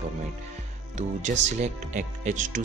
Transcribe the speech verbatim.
format. To just select H two